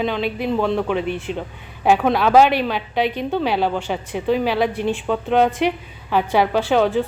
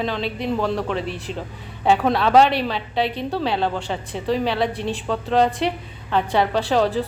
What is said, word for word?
মানে অনেক দিন বন্ধ করে দিয়েছিল, এখন আবার এই মাঠটায় কিন্তু মেলা বসাচ্ছে। তো ওই মেলার জিনিসপত্র আছে আর চারপাশে অজস্র